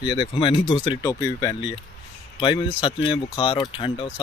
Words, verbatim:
ये देखो मैंने दूसरी टोपी भी पहन ली है भाई, मुझे सच में बुखार और ठंड और